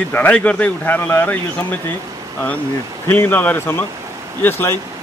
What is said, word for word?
ढलाइ गर्दै उठाएर लगाएर योसम्म चाहिँ फिलिङ नगरेसम्म यसलाई